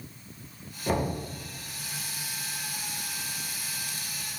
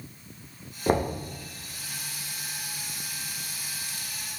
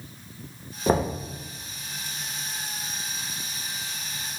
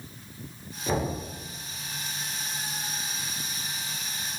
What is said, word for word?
(no speech)